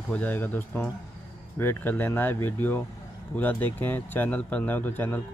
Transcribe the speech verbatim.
हो जाएगा दोस्तों, वेट कर लेना है। वीडियो पूरा देखें, चैनल पर नए हो तो चैनल